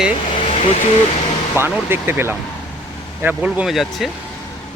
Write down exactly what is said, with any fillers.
প্রচুর বানর দেখতে পেলাম, এরা বোলবমে যাচ্ছে।